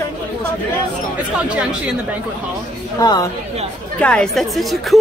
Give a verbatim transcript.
It's called Jiangxi in the Banquet Hall. Oh, yeah. Guys, that's such a cool